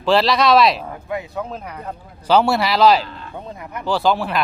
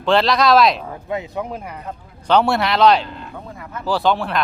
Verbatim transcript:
เปิดราคาไว้ไว้สองหมื่นห้าครับสองหมื่นห้าร้อยสองหมื่นห้าพันโอ้สองหมื่นห้า